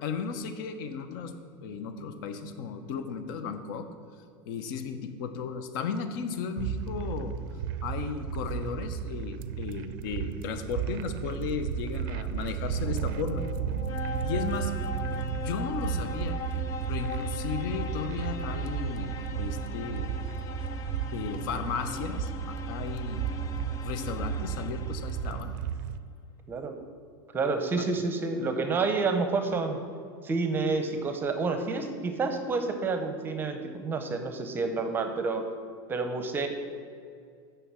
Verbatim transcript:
Al menos sé que en otros, en otros países, como tú lo comentas, Bangkok, eh, sí es veinticuatro horas. También aquí en Ciudad de México hay corredores eh, de, de transporte en las cuales llegan a manejarse de esta forma. Y es más, yo no lo sabía, pero inclusive todavía hay este, eh, farmacias, hay restaurantes abiertos a esta hora. Claro, claro, sí, sí, sí, sí. Lo que no hay a lo mejor son cines y cosas. Bueno, cines quizás puedes hacer algún cine, no sé, no sé si es normal, pero, pero museo.